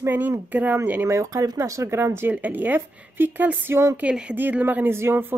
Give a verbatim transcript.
ثمانين غرام يعني ما يقارب اثناش غرام ديال الالياف، فيه كالسيوم، كاين الحديد، المغنيسيوم،